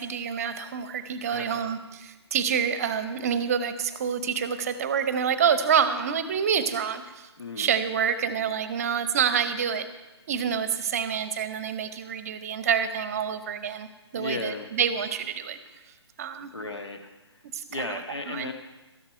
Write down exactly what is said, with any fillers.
You do your math homework, you go home, teacher, um, I mean, you go back to school, the teacher looks at their work and they're like, oh, it's wrong. I'm like, what do you mean it's wrong? Mm. Show your work and they're like, no, it's not how you do it, even though it's the same answer, and then they make you redo the entire thing all over again, the way yeah. that they want you to do it. Um, right. It's kind yeah, of and, and